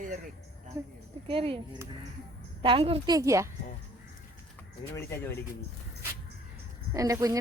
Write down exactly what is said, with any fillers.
tank വൃത്തിയാക്കിയാ എന്റെ കുഞ്ഞു